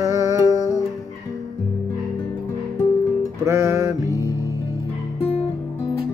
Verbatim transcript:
pra mim.